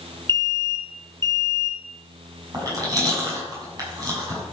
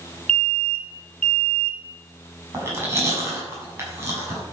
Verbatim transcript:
(no speech)